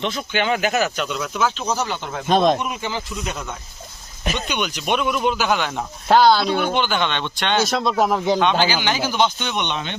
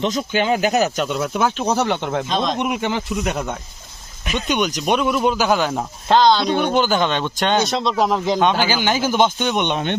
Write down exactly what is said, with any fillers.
দর্শক ক্যামেরা দেখা যাচ্ছে তোর ভাই, তোমার একটু কথা বলা তোর ভাই, বড় গরুর ক্যামেরা ছোট দেখা যায়, সত্যি বলছি, বড় গরু বড় দেখা যায় না, ছোট গরু বড় দেখা যায়, বুঝছেন? এই সম্পর্কে আমার জ্ঞান নাই, কিন্তু বাস্তবে বললাম আমি।